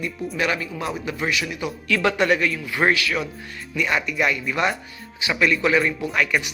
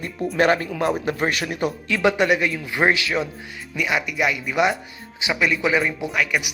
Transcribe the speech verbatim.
Hindi po maraming umawit na version nito. Iba talaga yung version ni Ate Guy, di ba? Sa pelikula rin pong I Can